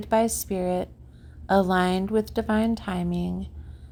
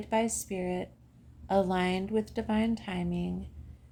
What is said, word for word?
by Spirit, aligned with divine timing,